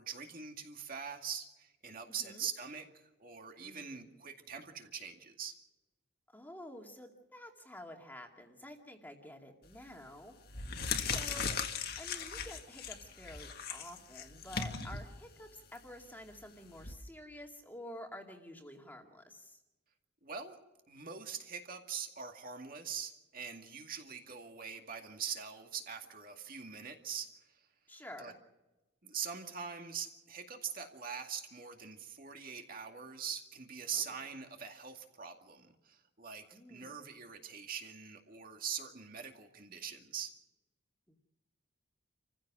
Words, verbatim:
drinking too fast, an upset Hmm. stomach, or even quick temperature changes. Oh, so that's how it happens. I think I get it now. So, I mean, we get hiccups fairly often, but are hiccups ever a sign of something more serious or are they usually harmless? Well, most hiccups are harmless and usually go away by themselves after a few minutes, but Sure. sometimes hiccups that last more than forty-eight hours can be a Oh. sign of a health problem, like Mm. nerve irritation or certain medical conditions.